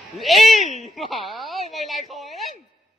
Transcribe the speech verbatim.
Ê, mà ơi, mày lại khỏi đấy.